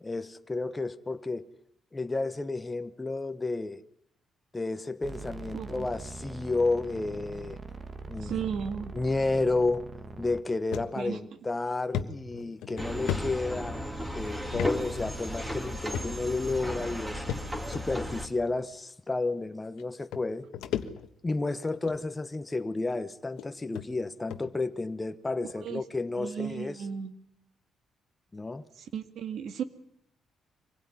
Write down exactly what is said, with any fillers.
Es, creo que es porque ella es el ejemplo de, de ese pensamiento vacío, eh, Sí, mm, ñero, de querer sí, aparentar y que no le queda eh, todo, o sea, por más que lo intente no lo logra y es superficial hasta donde más no se puede. Y muestra todas esas inseguridades, tantas cirugías, tanto pretender parecer uy, lo que no se es, sí, ¿no? sí, sí, sí.